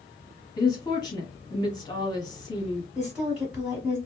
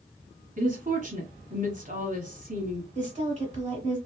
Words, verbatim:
It is fortunate, amidst all this seeming... This delicate politeness